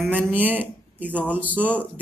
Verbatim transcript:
M N A is also